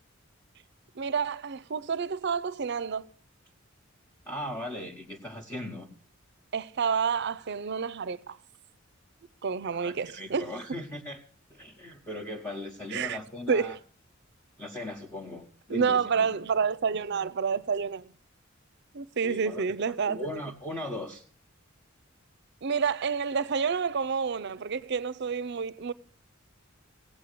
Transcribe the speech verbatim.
Mira, eh, justo ahorita estaba cocinando. Ah, vale. ¿Y qué estás haciendo? Estaba haciendo unas arepas con jamón y Ah, qué queso. rico. Pero que para el desayuno, la Sí. cena, la cena, supongo. No, para, Principalmente. para desayunar, para desayunar. Sí, ¿Y sí, cuánto te sí, la comes estaba tú? haciendo. ¿Una, una o dos? Mira, en el desayuno me como una, porque es que no soy muy, muy